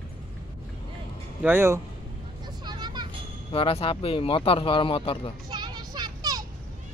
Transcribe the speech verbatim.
Ya ayo. Suara sapi, motor, suara motor tuh.